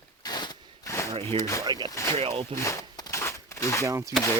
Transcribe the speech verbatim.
Right here's where I got the trail open. Goes down through